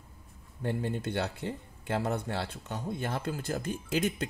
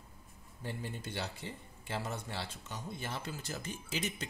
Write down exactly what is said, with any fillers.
Main menu पे जाके cameras में आ चुका हूँ। यहाँ पे मुझे अभी एडिट पे